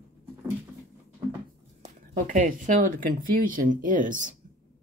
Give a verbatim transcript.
Okay, so the confusion is